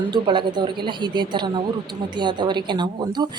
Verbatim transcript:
ಒಂದು ಬಳಗದವರಿಗೆಲ್ಲ ಇದೇ ಥರ ನಾವು ಋತುಮತಿಯಾದವರಿಗೆ ನಾವು ಒಂದು